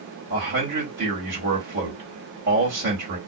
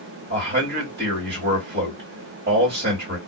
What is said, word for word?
A hundred theories were afloat, all centering